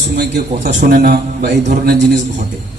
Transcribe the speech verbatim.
সময় কেউ কথা শোনে না বা এই ধরনের জিনিস ঘটে।